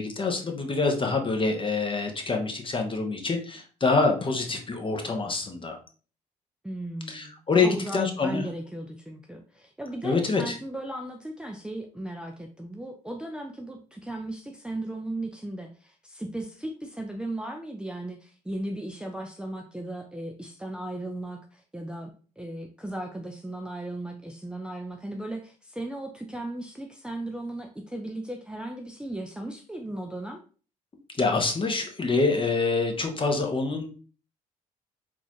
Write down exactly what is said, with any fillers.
Birlikte aslında bu biraz daha böyle, eee, tükenmişlik sendromu için daha pozitif bir ortam aslında. Hımm. Oraya Tam gittikten zaten sonra gerekiyordu çünkü. Ya, bir de Evet, sen evet. şimdi böyle anlatırken şeyi merak ettim. Bu o dönemki bu tükenmişlik sendromunun içinde spesifik bir sebebin var mıydı? Yani yeni bir işe başlamak ya da, eee, işten ayrılmak ya da, eee, kız arkadaşından ayrılmak, eşinden ayrılmak. Hani, böyle seni o tükenmişlik sendromuna itebilecek herhangi bir şey yaşamış mıydın o dönem? Ya, aslında şöyle, eee, çok fazla onun